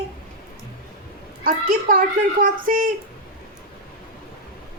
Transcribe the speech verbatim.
आपके पार्टनर को आपसे